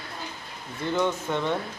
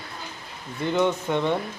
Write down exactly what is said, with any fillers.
zero seven